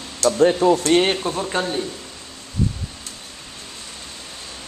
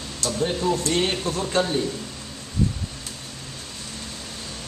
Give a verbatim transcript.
قضيته في كفر كلي.